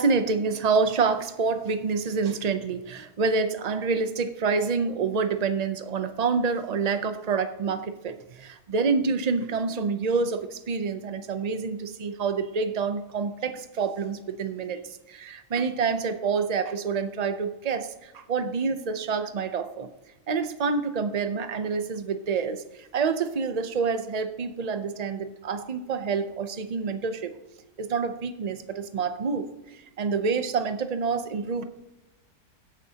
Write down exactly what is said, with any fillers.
Fascinating is how sharks spot weaknesses instantly, whether it's unrealistic pricing, over dependence on a founder, or lack of product market fit. Their intuition comes from years of experience, and it's amazing to see how they break down complex problems within minutes. Many times I pause the episode and try to guess what deals the sharks might offer. And it's fun to compare my analysis with theirs. I also feel the show has helped people understand that asking for help or seeking mentorship is not a weakness but a smart move. And the way some entrepreneurs improve